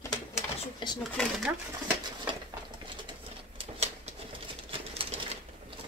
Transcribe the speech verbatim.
نشوف ايش نكون هنا.